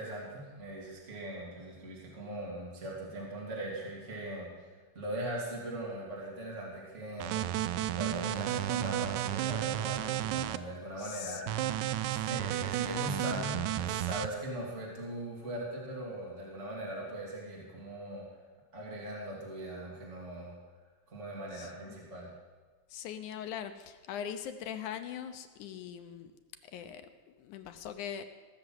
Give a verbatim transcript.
Interesante, me dices que pues, estuviste como un cierto tiempo en Derecho y que lo dejaste, pero me parece interesante que de alguna manera eh, sabes que no fue tu fuerte, pero de alguna manera lo puedes seguir como agregando a tu vida, aunque no como de manera principal. Sí, ni hablar. A ver, hice tres años y eh, me pasó que